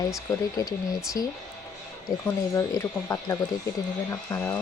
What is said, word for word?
Size করে কেটে নিয়েছি। দেখুন এইভাবে এরকম পাতলা করে কেটে নেবেন আপনারাও।